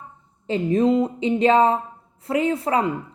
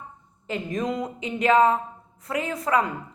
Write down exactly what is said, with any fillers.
a new India free from